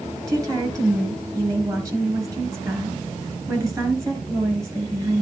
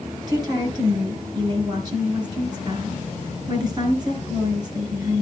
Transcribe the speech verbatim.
Too tired to move, he lay watching the western sky, where the sunset gloriously behind